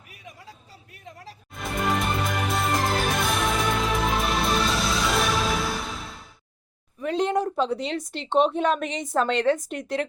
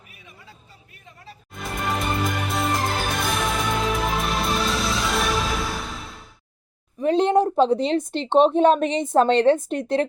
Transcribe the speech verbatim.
வில்லியனூர் பகுதியில் ஸ்ரீ கோகிலாம்பிகை சமேத ஸ்ரீ திரு